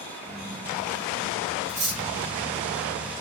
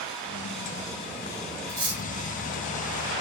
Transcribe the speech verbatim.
(no speech)